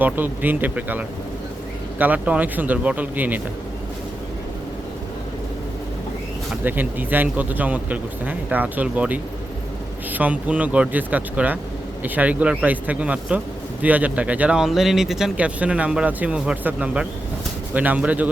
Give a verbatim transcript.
Bottle green টাইপের colour, কালারটা অনেক সুন্দর, বটল গ্রিন এটা। আর দেখেন ডিজাইন কত চমৎকার করছে। হ্যাঁ, এটা আঁচল, বডি সম্পূর্ণ গর্জিয়াস কাজ করা। এই শাড়িগুলোর প্রাইস থাকবে মাত্র দুই হাজার টাকায়। যারা অনলাইনে নিতে চান ক্যাপশনে নাম্বার আছে, হোয়াটসঅ্যাপ নাম্বার, ওই নাম্বারে